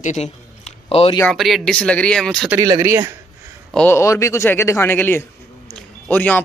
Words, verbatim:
थी। और यहाँ पर ये डिश लग रही है, छतरी लग रही है, और और भी कुछ है क्या दिखाने के लिए। और यहाँ